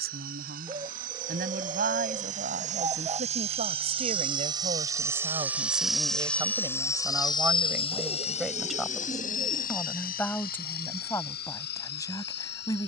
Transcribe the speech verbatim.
along the harbour, and then would rise over our heads in flitting flocks, steering their course to the south and seemingly accompanying us on our wandering way to the great metropolis. All that I bowed to him and followed by Dame Jacques, we